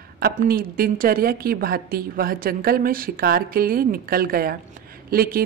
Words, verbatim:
अपनी दिनचर्या की भांति वह जंगल में शिकार के लिए निकल गया, लेकिन